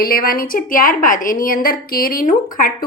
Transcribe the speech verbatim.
લેવાની છે. ત્યારબાદ એની અંદર કેરીનું ખાટું